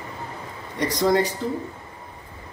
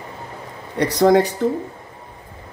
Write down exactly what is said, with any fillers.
x one x two